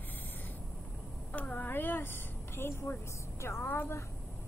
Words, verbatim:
Uh, I guess pays for his job.